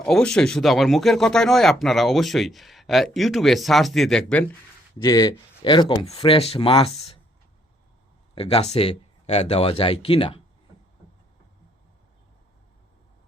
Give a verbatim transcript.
অবশ্যই শুধু আমার মুখের কথাই নয়, আপনারা অবশ্যই ইউটিউবে সার্চ দিয়ে দেখবেন যে এরকম ফ্রেশ মাছ গাছে দেওয়া যায় কি না।